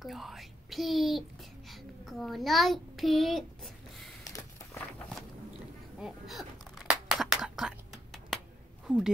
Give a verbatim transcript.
Good night, Pete. Good night, Pete. Clap, clap, clap. Who did?